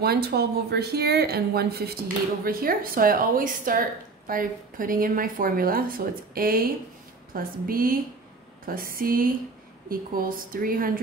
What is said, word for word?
one twelve over here and one fifty-eight over here. So I always start by putting in my formula. So it's A plus B plus C equals three hundred